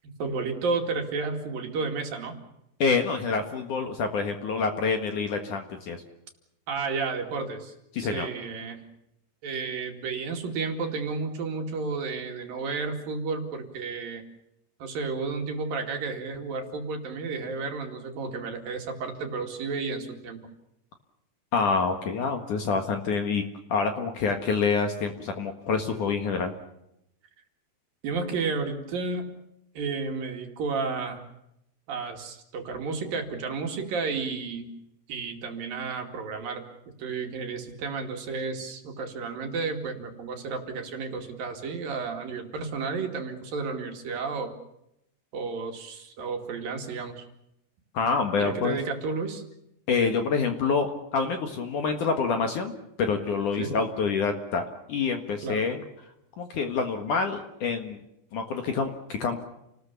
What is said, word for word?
Futbolito te refieres al futbolito de mesa, ¿no? Eh, no, en general fútbol, o sea, por ejemplo, la Premier League, la Champions y eso. Ah, ya, deportes. Sí, Sí, señor. eh, eh, veía en su tiempo, tengo mucho, mucho de, de no ver fútbol porque, no sé, hubo de un tiempo para acá que dejé de jugar fútbol también y dejé de verlo, entonces como que me alejé de esa parte, pero sí veía en su tiempo. Ah, ok, ah, entonces está bastante bien. Y ahora como que a qué le das tiempo, o sea, como, ¿cuál es tu hobby en general? Digamos que ahorita eh, me dedico a, a s- tocar música, a escuchar música y, y también a programar. Estudio ingeniería de sistema, entonces ocasionalmente pues me pongo a hacer aplicaciones y cositas así a, a nivel personal y también cosas de la universidad o, o, s- o freelance, digamos. Ah, ¿Y a vea qué te pues. dedicas tú, Luis? Eh, yo, por ejemplo, a mí me gustó un momento la programación, pero yo lo Sí, hice autodidacta y claro. empecé como que la normal en, no me acuerdo qué, cam- qué campo.